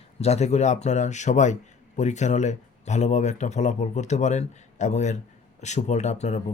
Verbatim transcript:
যাতে করে আপনারা সবাই পরীক্ষার হলে ভালোভাবে একটা ফলাফল করতে পারেন এবং এর সুফলটা আপনারা